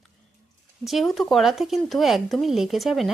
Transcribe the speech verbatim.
যেহেতু কড়াতে কিন্তু একদমই লেগে যাবে না